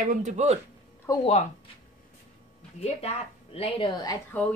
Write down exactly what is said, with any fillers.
room to boot. Who won? Give that later. I told